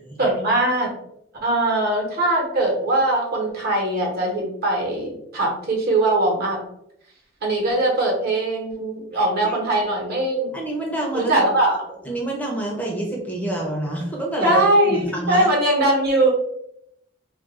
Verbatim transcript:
ส่วนมากเอ่อถ้าเกิดว่าคนไทยอ่ะจะฮิตไปผับที่ชื่อว่าวอร์มอัพอันนี้ก็จะเปิดเพลงออกแนวคนไทยหน่อยไม่อันนี้มันดังมารู้จักหรือเปล่าอันนี้มันดังมาตั้งแต่ยี่สิบปีที่แล้วแล้วนะตั้งแต่ใช่ใช่มันยังดังอยู่